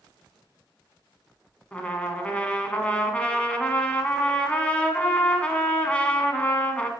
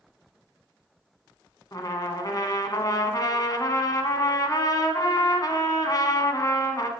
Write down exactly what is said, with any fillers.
(no speech)